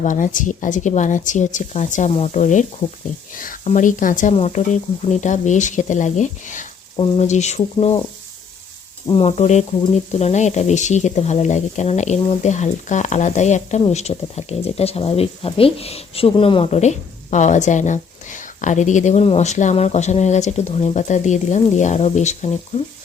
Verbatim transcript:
বানাচ্ছি আজকে বানাচ্ছি হচ্ছে কাঁচা মটরের ঘুগনি। আমার এই কাঁচা মটরের ঘুগনিটা বেশ খেতে লাগে, অন্য যে শুকনো মটরের ঘুগনির তুলনায় এটা বেশি খেতে ভালো লাগে, কেননা এর মধ্যে হালকা আলাদাই একটা মিষ্টতা থাকে, যেটা স্বাভাবিকভাবেই শুকনো মটরে পাওয়া যায় না। আর এদিকে দেখুন মশলা আমার কষানো হয়ে গেছে, একটু ধনে পাতা দিয়ে দিলাম, দিয়ে আরও বেশ খানিকক্ষণ